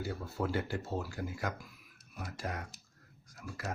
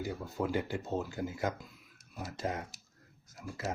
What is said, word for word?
เรียกว่าฝนเด็ดได้ผลกันนี่ครับมาจากสมการ